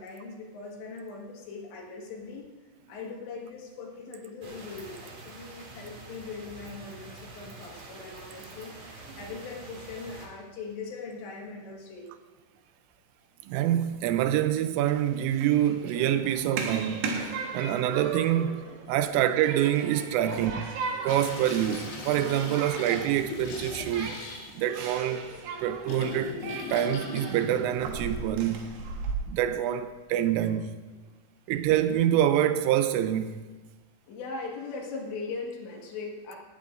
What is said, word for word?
lines because when I want to save aggressively, I do like this forty thirty thirty rule. It will help me build my nervous system faster and honestly, having that cushion uh, changes your entire mental state. And emergency fund give you real peace of mind. And another thing I started doing is tracking cost per use. For example, a slightly expensive shoe that worn two hundred times is better than a cheap one that worn ten times. It helped me to avoid false selling. Yeah, I think that's a brilliant metric.